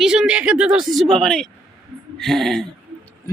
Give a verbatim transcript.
পিছন দিয়ে খেতে ধরছিস বাবারে। হ্যাঁ